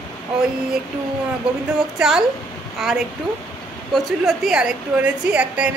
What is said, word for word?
ওই একটু গোবিন্দভোগ চাল আর একটু কচুরলতি আর একটু এনেছি একটা